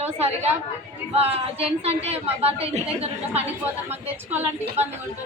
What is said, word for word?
సరిగా జెంట్స్ అంటే భర్త ఇంటి దగ్గర ఉన్న పనికి పోతారు, మాకు తెచ్చుకోవాలంటే ఇబ్బందిగా ఉంటుంది.